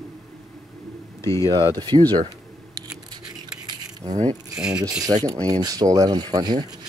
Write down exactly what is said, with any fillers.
the uh, diffuser. Alright, and in just a second, let me install that on the front here.